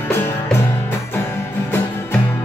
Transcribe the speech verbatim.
(no speech)